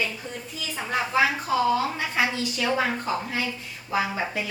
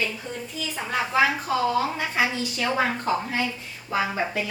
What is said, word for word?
เป็นพื้นที่สำหรับวางของนะคะมีเชลฟ์วางของให้วางแบบเป็น